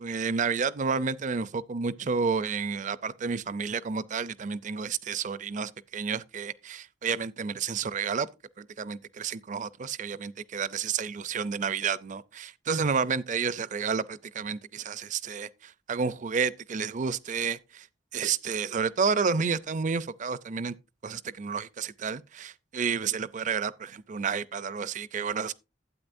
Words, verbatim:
En Navidad normalmente me enfoco mucho en la parte de mi familia como tal. Yo también tengo este sobrinos pequeños que obviamente merecen su regalo porque prácticamente crecen con nosotros y obviamente hay que darles esa ilusión de Navidad, ¿no? Entonces normalmente a ellos les regalo prácticamente quizás este algún juguete que les guste. Este, sobre todo ahora los niños están muy enfocados también en cosas tecnológicas y tal. Y pues, se le puede regalar, por ejemplo, un iPad, algo así, que bueno,